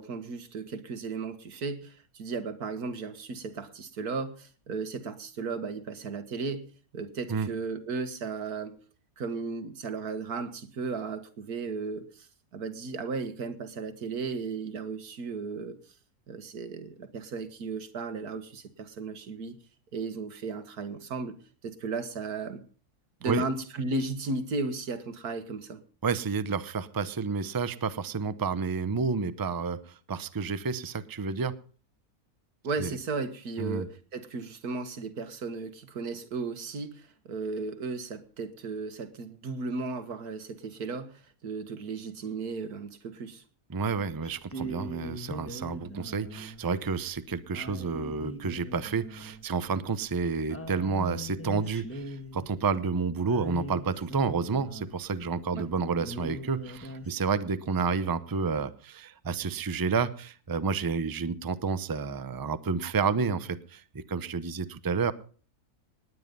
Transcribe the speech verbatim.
prendre juste quelques éléments que tu fais, tu dis: «Ah bah, par exemple, j'ai reçu cet artiste-là, heu, cet artiste-là, bah, il passe à la télé, heu, peut-être Mmh. qu'eux, ça comme ça leur aidera un petit peu à trouver, heu, ah bah, dis: "Ah ouais, il est quand même passé à la télé et il a reçu, heu heu, c'est la personne avec qui, heu, je parle, elle a reçu cette personne-là chez lui et ils ont fait un travail ensemble." Peut-être que là, ça donnera Oui. un petit peu de légitimité aussi à ton travail comme ça. Ouais, essayer de leur faire passer le message, pas forcément par mes mots, mais par, heu, par ce que j'ai fait, c'est ça que tu veux dire? Ouais, c'est C'est ça et puis, mmh. heu, peut-être que justement, c'est des personnes, heu, qui connaissent eux aussi, heu, eux, ça peut-être, heu, ça peut-être doublement avoir, heu, cet effet-là de de te légitimer, heu, un petit peu plus. Ouais, ouais, ouais, je comprends bien, mais c'est un c'est un bon conseil. C'est vrai que c'est quelque chose, heu, que j'ai pas fait. C'est en fin de compte, c'est tellement assez tendu quand on parle de mon boulot. On n'en parle pas tout le temps, heureusement. C'est pour ça que j'ai encore de Ouais. bonnes relations avec eux. Mais c'est vrai que dès qu'on arrive un peu à à ce sujet-là, heu, moi, j'ai j'ai une tendance à à un peu me fermer, en fait. Et comme je te disais tout à l'heure